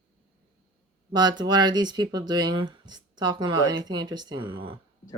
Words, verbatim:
But what are these people doing? Talking about What? anything interesting? No.